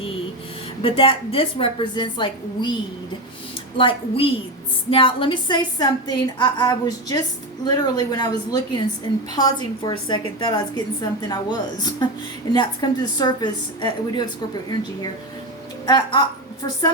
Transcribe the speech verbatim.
D. But that this represents like weed, like weeds. Now, let me say something. I, I was just literally, when I was looking and, and pausing for a second, thought I was getting something. I was. And that's come to the surface. Uh, we do have Scorpio energy here. Uh, I, for some